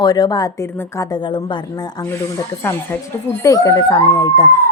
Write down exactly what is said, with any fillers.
ഓരോ ഭാഗത്തിരുന്ന് കഥകളും പറഞ്ഞ് അങ്ങോട്ടും ഇങ്ങോട്ടൊക്കെ സംസാരിച്ചിട്ട് ഫുഡ് കഴിക്കേണ്ട സമയമായിട്ടാണ്.